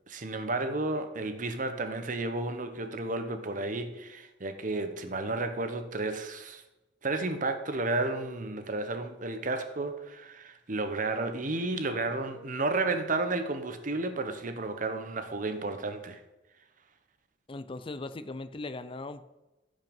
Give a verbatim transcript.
Sin embargo, el Bismarck también se llevó uno que otro golpe por ahí, ya que, si mal no recuerdo, tres, tres impactos lograron atravesar un- el casco, lograron y lograron, no reventaron el combustible, pero sí le provocaron una fuga importante. Entonces, básicamente le ganaron